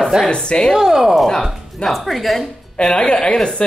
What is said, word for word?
afraid to say it. No. No. No. That's pretty good. And I got I gotta say.